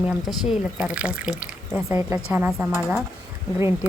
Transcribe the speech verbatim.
मी आमच्या शेळीला चारत असते. त्या साईडला छान असा माझा ग्रीन टी